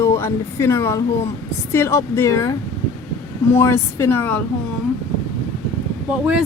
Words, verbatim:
And the funeral home still up there, Moore's Funeral Home. But where's